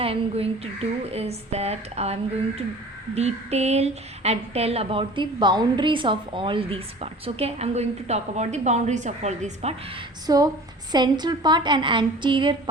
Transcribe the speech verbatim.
I'm going to do is that I'm going to detail and tell about the boundaries of all these parts. Okay, I'm going to talk about the boundaries of all these parts. So central part and anterior part